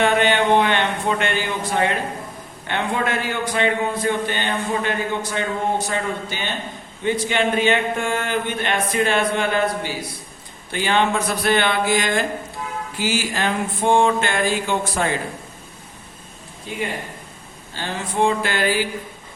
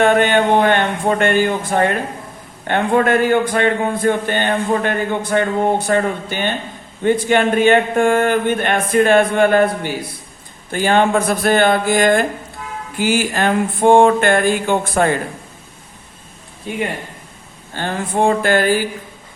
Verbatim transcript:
आ रहे हैं वो है एम्फोटेरिक ऑक्साइड। एम्फोटेरिक ऑक्साइड कौन से होते हैं? एम्फोटेरिक ऑक्साइड वो ऑक्साइड होते हैं which can react with acid as well as base. तो यहाँ पर सबसे आगे है कि एम्फोटेरिक ऑक्साइड, ठीक है, एम्फोटेरिक